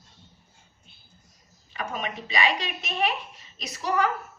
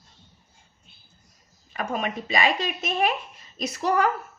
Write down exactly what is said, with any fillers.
अब हम मल्टीप्लाई करते हैं, इसको हम